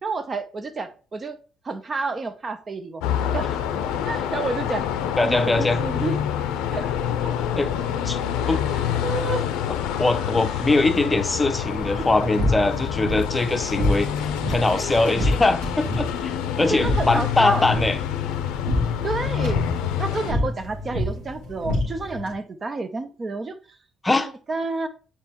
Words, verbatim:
然后我才我就讲，我就很怕，因为我怕飞离我，然后我就讲，不要这样，不要这样。不，我我没有一点点色情的画面在，就觉得这个行为很好笑一下，而且蛮大胆的。对，他真的跟我讲，他家里都是这样子哦，就算有男孩子在，他也这样子，我就啊，你看。